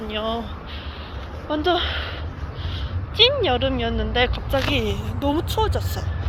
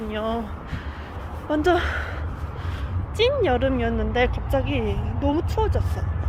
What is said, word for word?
완전 찐 여름이었는데 갑자기 너무 추워졌어요.